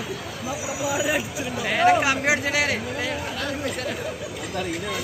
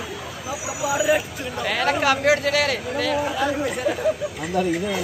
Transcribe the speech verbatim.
Enak kambing jadi.